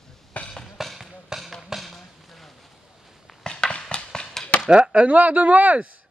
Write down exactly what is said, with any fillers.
Ah, un noir de Moisse!